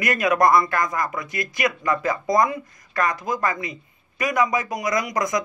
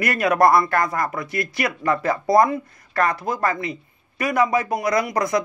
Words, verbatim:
នាញរបស់អង្គការសហប្រជាជាតិដែលពាក់ព័ន្ធការធ្វើបែបនេះគឺដើម្បីពង្រឹងប្រសិទ្ធ